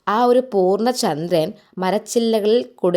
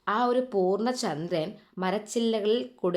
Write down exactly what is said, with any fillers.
ആ ഒരു പൂർണ്ണ ചന്ദ്രൻ മരച്ചില്ലകളിൽ കുടി